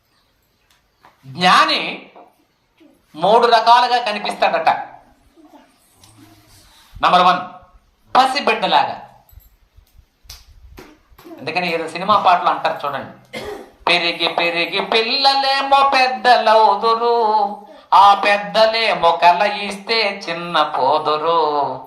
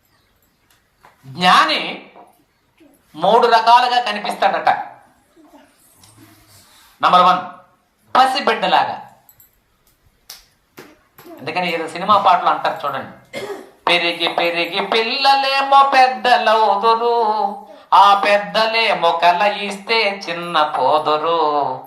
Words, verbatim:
జ్ఞాని మూడు రకాలుగా కనిపిస్తాడట. Number one, పసిబిడ్డలాగా. అందుకని ఏదో సినిమా పాటలు అంటారు చూడండి, పెరిగి పెరిగి పిల్లలేమో పెద్దలవుదురు, ఆ పెద్దలేమో కల ఇస్తే చిన్న పోదురు.